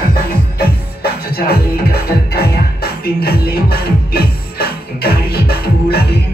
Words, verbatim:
Charlie kata kaya, pindah lewat bis, gaड़ी उड़ा ले